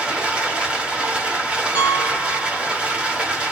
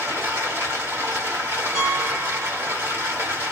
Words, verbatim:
(no speech)